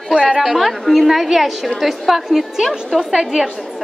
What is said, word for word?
Такой аромат ненавязчивый, то есть пахнет тем, что содержится.